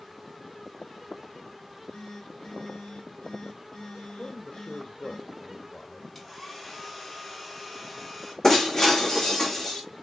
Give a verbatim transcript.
When the short bus goes by.